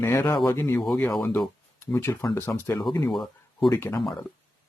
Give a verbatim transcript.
ನೇರವಾಗಿ ನೀವು ಹೋಗಿ ಆ ಒಂದು ಮ್ಯೂಚುವಲ್ ಫಂಡ್ ಸಂಸ್ಥೆಯಲ್ಲಿ ಹೋಗಿ ನೀವು ಹೂಡಿಕೆನ ಮಾಡೋದು.